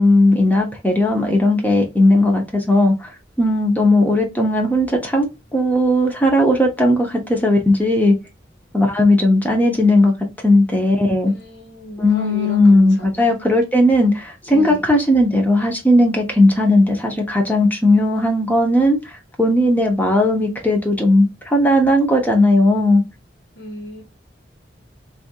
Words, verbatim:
이나 배려 막 이런 게 있는 것 같아서 음 너무 오랫동안 혼자 참고 살아오셨던 것 같아서 왠지 마음이 좀 짠해지는 것 같은데 음. 아유 이런 음 맞아요. 감정이 그럴 때는 네. 생각하시는 대로 하시는 게 괜찮은데 사실 가장 중요한 거는 본인의 마음이 그래도 좀 편안한 거잖아요. 음.